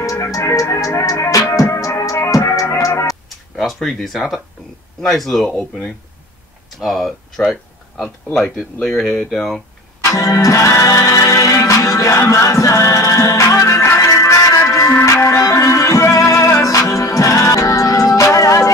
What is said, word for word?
That's pretty decent. I thought nice little opening uh, track. I liked it. Lay your head down. Tonight, you got my time.